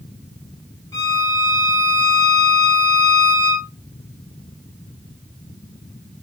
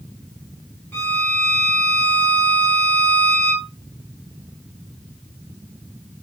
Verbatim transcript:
(no speech)